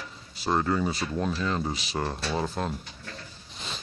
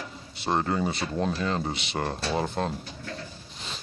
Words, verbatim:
Sorry, doing this with one hand is uh, a lot of fun.